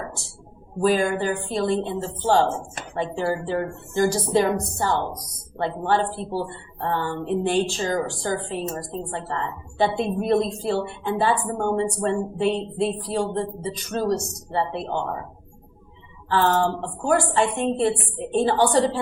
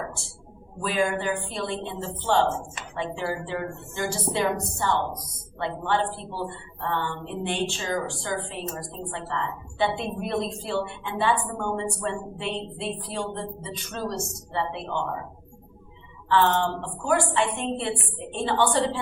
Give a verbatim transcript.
where they're feeling in the flow, like they're they're they're just themselves. Like a lot of people um, in nature or surfing or things like that, that they really feel, and that's the moments when they they feel the, the truest that they are. Um, of course, I think it's, it also depends